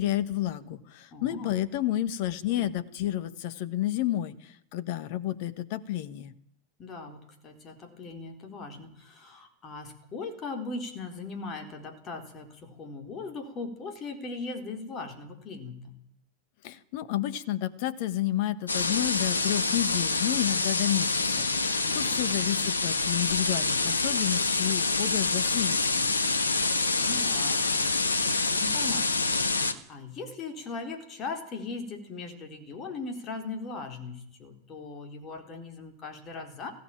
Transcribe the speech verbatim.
теряют влагу. Ну и Ага. поэтому им сложнее адаптироваться, особенно зимой, когда работает отопление. Да, вот, кстати, отопление это важно. А сколько обычно занимает адаптация к сухому воздуху после переезда из влажного климата? Ну, обычно адаптация занимает от одной до трех недель, ну, иногда до месяца. Тут все зависит от индивидуальных особенностей и ухода за слизистой. Ну ладно, спасибо за информацию. А если человек часто ездит между регионами с разной влажностью, то его организм каждый раз заново